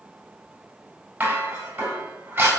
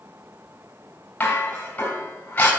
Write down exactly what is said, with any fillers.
(no speech)